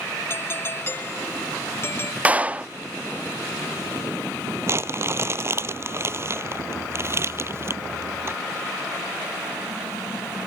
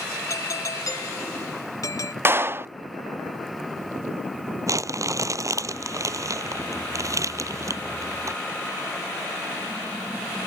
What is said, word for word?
(no speech)